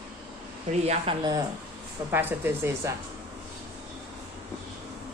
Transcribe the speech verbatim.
Fordi jeg kan uh, forpasse til sig.